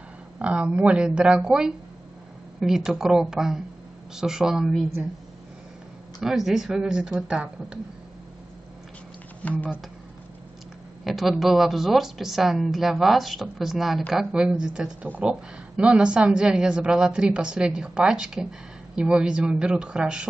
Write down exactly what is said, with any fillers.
более дорогой вид укропа в сушеном виде. Но здесь выглядит вот так вот. Вот. Это вот был обзор специально для вас, чтобы вы знали, как выглядит этот укроп. Но на самом деле я забрала три последних пачки. Его, видимо, берут хорошо.